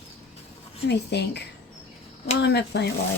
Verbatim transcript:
Let me think. Well, I'm at Plant Life.